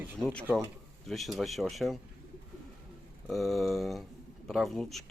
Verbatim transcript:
Wnuczką dwieście dwadzieścia osiem, yy, prawnuczki